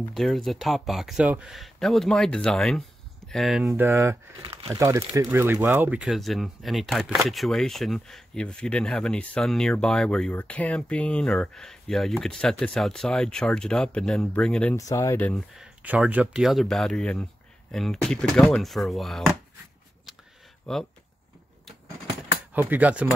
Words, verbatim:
there's the top box. So that was my design, and uh, I thought it fit really well, because in any type of situation, if you didn't have any sun nearby where you were camping, or yeah, you could set this outside, charge it up, and then bring it inside and charge up the other battery and and keep it going for a while. Well, hope you got some